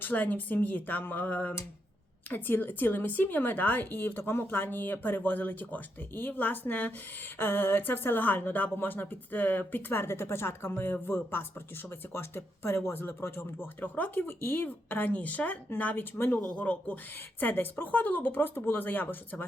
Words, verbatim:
членів сім'ї там ціл, цілими сім'ями, да, і в такому плані перевозили ті кошти. І, власне, це все легально, да, бо можна під, підтвердити печатками в паспорті, що ви ці кошти перевозили протягом двох-трьох років. І раніше, навіть минулого року, це десь проходило, бо просто було заява, що це ваш